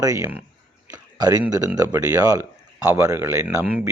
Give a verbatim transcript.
அறிந்திருந்தபடியால் அவர்களை நம்பி